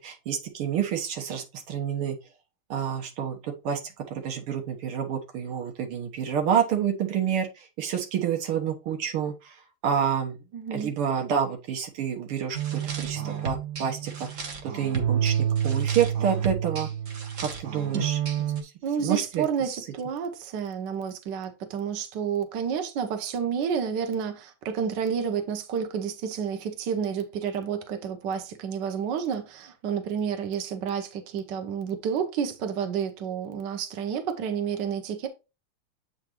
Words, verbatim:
Есть такие мифы сейчас распространены, а, что тот пластик, который даже берут на переработку, его в итоге не перерабатывают, например, и всё скидывается в одну кучу. А, Мгм. либо, да, вот если ты уберёшь какое-то количество пла пластика, то ты не получишь никакого эффекта от этого. Как ты думаешь, Ну, здесь можешь спорная встретиться с этим? ситуация, на мой взгляд, потому что, конечно, во всем мире, наверно, проконтролировать, насколько действительно эффективно идет переработка этого пластика, невозможно. Но, например, если брать какие-то, м, бутылки из-под воды, то у нас в стране, по крайней мере, на этикет